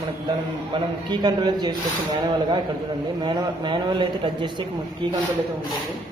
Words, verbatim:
మనకు దాని మనం కీ కంట్రోల్ అయితే చేసుకోవచ్చు మాన్యువల్గా. ఇక్కడ చూడండి, మాన్యువల్ మాన్యువల్ అయితే టచ్ చేస్తే కీ కంట్రోల్ అయితే ఉంటుంది.